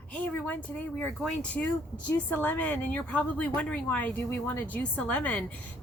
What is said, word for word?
Hey everyone, today we are going to juice a lemon, and you're probably wondering why do we want to juice a lemon?